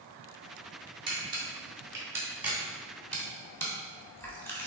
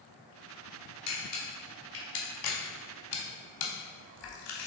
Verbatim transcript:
(no speech)